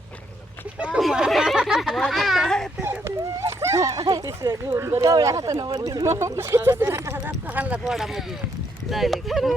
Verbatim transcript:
हातानं वरती